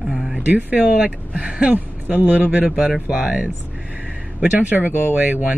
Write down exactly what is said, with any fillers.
Uh, I do feel like a little bit of butterflies, which I'm sure will go away one